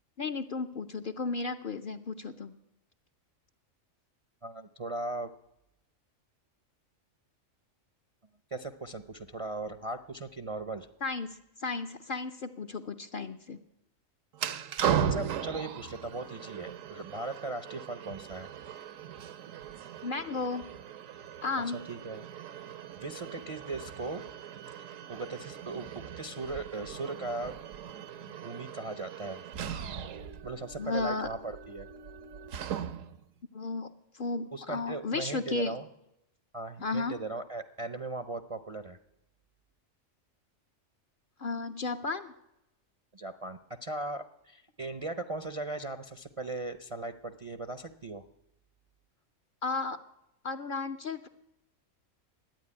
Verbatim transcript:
नहीं नहीं, तुम पूछो, देखो मेरा क्विज है, पूछो तुम। हाँ, थोड़ा कैसे क्वेश्चन पूछूं, थोड़ा और हार्ड पूछूं कि नॉर्मल? साइंस, साइंस साइंस से पूछो कुछ, साइंस से। अच्छा चलो ये पूछ लेता, बहुत इजी है। भारत का राष्ट्रीय फल कौन सा है? मैंगो, आम। अच्छा ठीक है। विश्व के किस देश को उगते उगते सूर्य सूर्य का भूमि कहा जाता है? मतलब सबसे पहले लाइट कहाँ पड़ती है? वो वो उसका आ, मैं विश्व हिंट दे के। दे रहा हूँ। हाँ हाँ हिंट हाँ। दे दे रहा हूँ, एनिमे वहाँ बहुत पॉपुलर है। आ, जापान। जापान। अच्छा, इंडिया का कौन सा जगह है जहाँ पे सबसे पहले सनलाइट पड़ती है, बता सकती हो? आ, अरुणाचल।